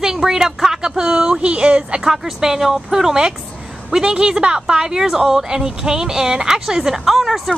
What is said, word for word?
Breed of Cockapoo. He is a Cocker Spaniel Poodle mix. We think he's about five years old, and he came in actually as an owner surrender.